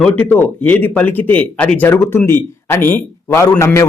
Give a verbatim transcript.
నోటితో ఏది పలికితే అది జరుగుతుంది అని వారు నమ్మేవారు.